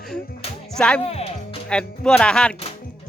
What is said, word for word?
สายแอดบัวอาหาร